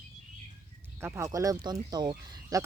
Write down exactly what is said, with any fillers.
กะเพราก็เริ่มต้นโตแล้ว